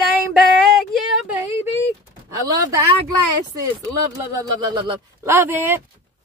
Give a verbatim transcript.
Thing bag, yeah, baby. I love the eyeglasses. Love, love, love, love, love, love, love. Love it.